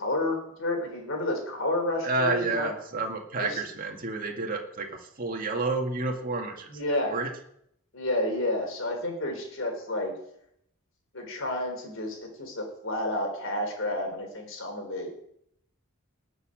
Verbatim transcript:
color. Like, you remember those color rush? Uh, yeah, so I'm a Packers fan too. They did a like a full yellow uniform, which is yeah. horrid. Yeah, yeah. So I think there's just like they're trying to just it's just a flat out cash grab, and I think some of it